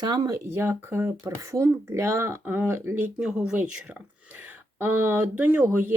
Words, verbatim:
саме як парфум для літнього вечора. До нього є